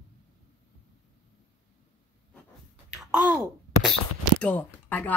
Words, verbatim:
Oh, duh, I got